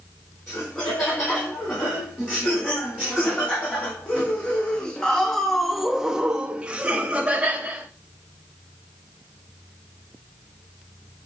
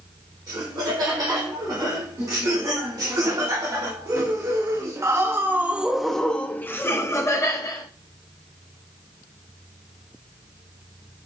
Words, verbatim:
Oh!